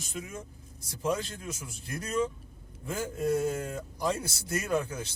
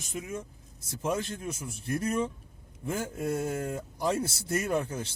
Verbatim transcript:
gösteriyor. Sipariş ediyorsunuz, geliyor ve e, aynısı değil arkadaşlar.